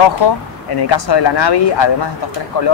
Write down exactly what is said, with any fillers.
rojo. En el caso de la Navi, además de estos tres colores,